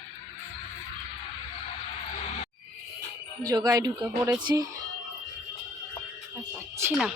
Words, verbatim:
যোগায় ঢুকে পড়েছি, আর পাচ্ছি না।